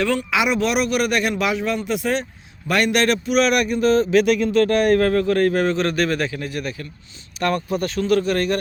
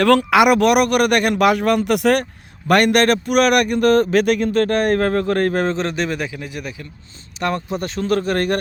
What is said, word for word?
এবং আরো বড় করে দেখেন বাঁশ বাঁধতেছে, বাইন্দা এটা পুরাটা কিন্তু বেঁধে কিন্তু এটা এইভাবে করে এইভাবে করে দেবে। দেখেন এই যে দেখেন তামাক পাতা সুন্দর করে